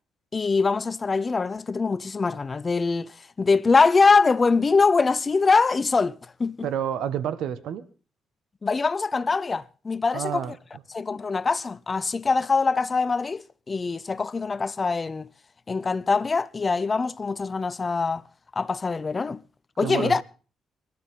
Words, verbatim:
y vamos a estar allí. La verdad es que tengo muchísimas ganas del, de playa, de buen vino, buena sidra y sol. ¿Pero a qué parte de España? Va- Íbamos a Cantabria. Mi padre se compró, Ah, se compró una casa, así que ha dejado la casa de Madrid y se ha cogido una casa en, en Cantabria y ahí vamos con muchas ganas a, a pasar el verano. qué Oye, bueno. mira.